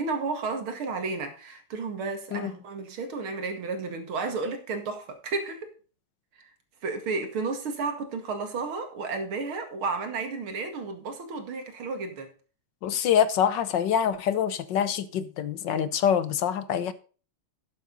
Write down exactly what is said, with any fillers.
وهو خلاص داخل علينا، قُلت لهم: "بس أنا إمم. هاقوم أعمل شاي ونعمل عيد ميلاد لبنته." وعايزة أقول لِك كان تحفة. في في في نُص ساعة كنت مخلّصاها وقلباها وعملنا عيد الميلاد واتبسطوا والدنيا كانت حلوة جدًا. بُصّي، هي بصراحة سريعة وحلوة وشكلها شيك جدًا، يعني تشرّف بصراحة في أي